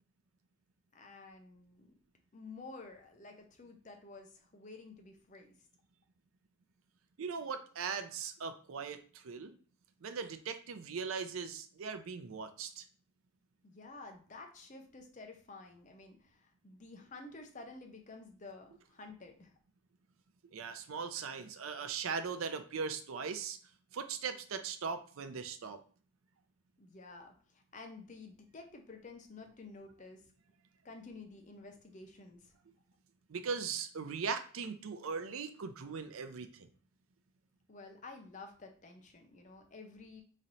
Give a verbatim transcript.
and more like a truth that was waiting to be phrased. You know what adds a quiet thrill? When the detective realizes they are being watched. Yeah, that shift is terrifying. I mean, the hunter suddenly becomes the hunted. Yeah, small signs. A, a shadow that appears twice, footsteps that stop when they stop. Yeah, and the detective pretends not to notice, continue the investigations. Because reacting too early could ruin everything. Well, I love that tension. You know, every